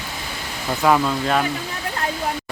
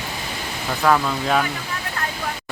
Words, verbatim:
ภาษาเมืองเวียง